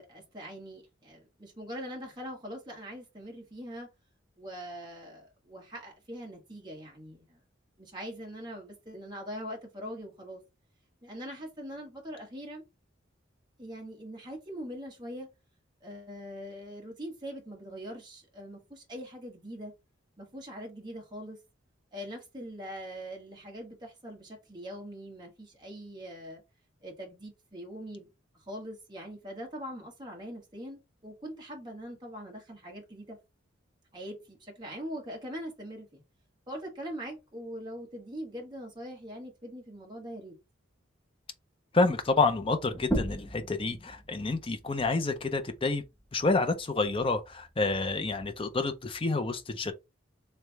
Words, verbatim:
أست يعني آآ مش مجرد إن أنا أدخّلها وخلاص، لأ أنا عايزة أستمر فيها و وأحقق فيها نتيجة يعني، مش عايزة إن أنا بس إن أنا أضيّع وقت فراغي وخلاص، لإن أنا حاسة إن أنا الفترة الأخيرة يعني إن حياتي مملة شوية، آآ روتين ثابت ما بيتغيّرش، آآ ما فيهوش أي حاجة جديدة، ما فيهوش عادات جديدة خالص، آآ نفس ال الحاجات بتحصل بشكل يومي، ما فيش أي آآ تجديد في يومي خالص يعني، فده طبعًا مأثّر عليَّ نفسيًا، وكنت حابة إن أنا طبعًا أدخّل حاجات جديدة في حياتي بشكل عام، وك كمان أستمر فيها، فقُلت أتكلّم معاك ولو تدّيني بجد نصايح يعني تفيدني في الموضوع ده يا ريت. فاهمِك طبعًا ومقدّر جدًا الحتّة دي، إن أنتِ تكوني عايزة كده تبدئي بشوية عادات صغيّرة آآ يعني تقدري تضيفيها وسط الشتا